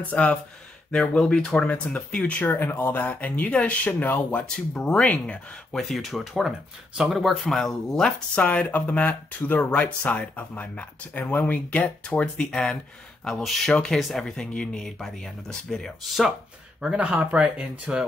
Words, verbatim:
of there will be tournaments in the future and all that, and you guys should know what to bring with you to a tournament. So I'm going to work from my left side of the mat to the right side of my mat. And when we get towards the end, I will showcase everything you need by the end of this video. So we're going to hop right into it.